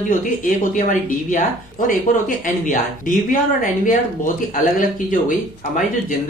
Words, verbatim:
होती है, एक होती है हमारी डीवीआर और एक और होती है एनवीआर। डीवीआर और एनवीआर बहुत ही अलग अलग चीजें हो गई। हमारी जो जनरल